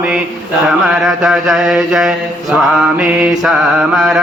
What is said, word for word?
समर्थ जय जय स्वामी समर्थ।